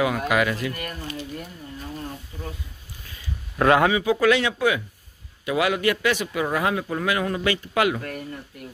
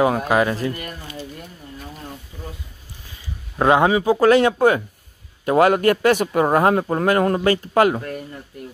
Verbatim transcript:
Mga karansin. Rajame un poco leña pues. Te voy a los diez pesos, pero rajame por lo menos unos veinte palos.